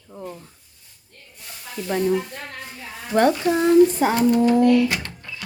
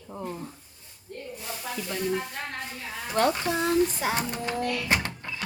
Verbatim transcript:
Oh. Diba no? Welcome sa among